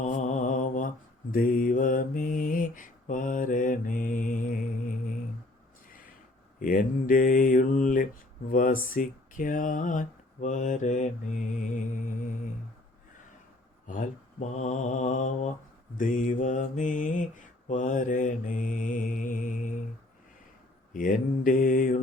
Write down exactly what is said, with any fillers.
ദൈവമേ വരണേ. എൻ്റെ ഉള്ളിൽ വസിക്കാൻ വരണേ. ആത്മാവ ദൈവമേ വരണേ. എൻ്റെ